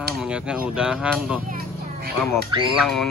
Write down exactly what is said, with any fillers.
Monyetnya udahan tuh. Wah, mau pulang.